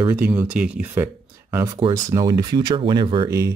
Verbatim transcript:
everything will take effect. And of course, now in the future, whenever a